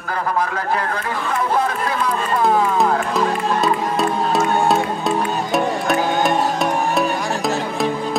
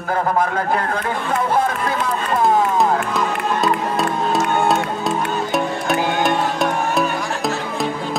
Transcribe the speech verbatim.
सुंदर असा मारला चेंडू आणि सावकार सीमा पार